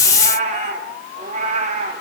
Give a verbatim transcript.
(no speech)